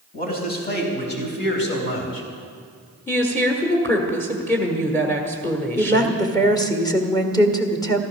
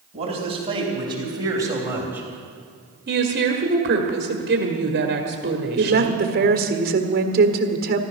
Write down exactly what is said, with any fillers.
What is this fate which you fear so much? He is here for the purpose of giving you that explanation. He left the Pharisees and went into the temple.